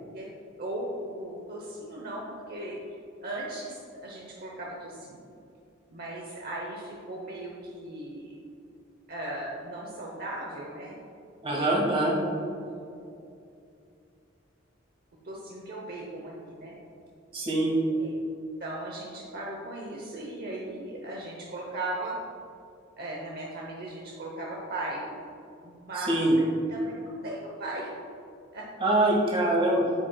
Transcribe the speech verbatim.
E ou o tocinho não, porque antes a gente colocava tocinho, mas aí ficou meio que, hã, não saudável, né, Aham, hã. o o tocinho que é o bacon aqui, né. Sim. Então a gente parou com isso e aí a gente colocava, eh, na minha família a gente colocava párigo, mas aqui Sim. também não tem o párigo. Ai, caramba.